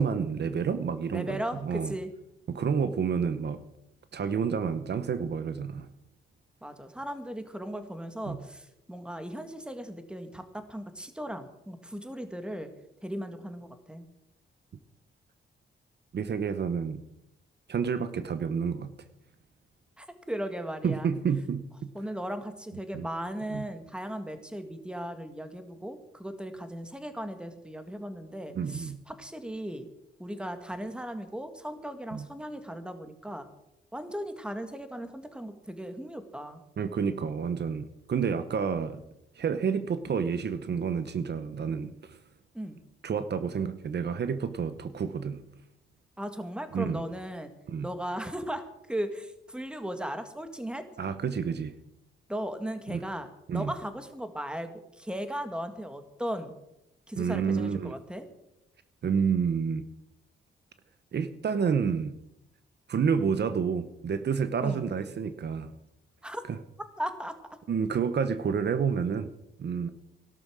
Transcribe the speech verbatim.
만 레벨업? 막 이런 레벨업? 거. 그치. 어, 그런 거 보면은 막 자기 혼자만 짱 세고 막 이러잖아. 맞아. 사람들이 그런 걸 보면서 음. 뭔가 이 현실 세계에서 느끼는 이 답답함과 치졸함, 뭔가 부조리들을 대리만족하는 것 같아. 우리 세계에서는 현질밖에 답이 없는 것 같아. 그러게 말이야. 오늘 너랑 같이 되게 많은 다양한 매체의 미디어를 이야기해보고 그것들이 가지는 세계관에 대해서도 이야기를 해봤는데 음. 확실히 우리가 다른 사람이고 성격이랑 성향이 다르다 보니까 완전히 다른 세계관을 선택하는 것도 되게 흥미롭다. 응, 그니까 완전. 근데 아까 해, 해리포터 예시로 든 거는 진짜 나는 응. 좋았다고 생각해. 내가 해리포터 덕후거든. 아 정말? 그럼 음. 너는 음. 너가 그 분류 뭐지 알아? Sorting Hat? 아 그지 그지. 너는 걔가 음. 너가 하고 싶은 거 말고 걔가 너한테 어떤 기숙사를 배정해 줄 것 음, 같아? 음, 일단은 분류 모자도 내 뜻을 어. 따라준다 했으니까 그, 음, 그것까지 고려를 해보면은 음,